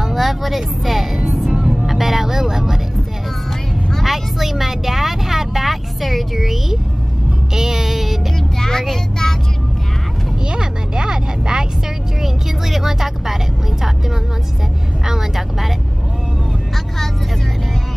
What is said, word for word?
I love what it says. I bet I will love what it says. Actually, my dad had back surgery, and your dad? We're gonna, is that your dad? Yeah, my dad had back surgery, and Kinsley didn't want to talk about it. When we talked to him on the phone, she said, I don't want to talk about it.